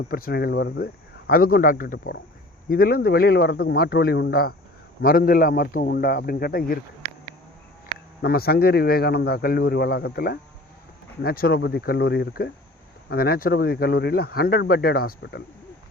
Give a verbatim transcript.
பிரச்சனைகள் வருது, அதுக்கும் டாக்டர்கிட்ட போகிறோம். இதுலேருந்து வெளியில் வர்றதுக்கு மாற்று வழி உண்டா, மருந்து இல்லா மருத்துவம் உண்டா அப்படின்னு கேட்டால் இருக்குது. நம்ம சங்கரி விவேகானந்தா கல்லூரி வளாகத்தில் நேச்சுரோபதி கல்லூரி இருக்குது. அந்த நேச்சுரோபதி கல்லூரியில் ஹண்ட்ரட் பெட்டட் ஹாஸ்பிட்டல்,